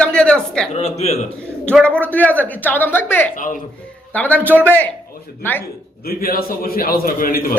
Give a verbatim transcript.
দাম দিয়ে দেন আজকে দুই হাজার জোড়া বড় দুই হাজার কি চাও দাম থাকবে দাম দাম চলবে অবশ্যই দুই পেয়ার আছে অবশ্যই আলোচনা করে নিতে পারবেন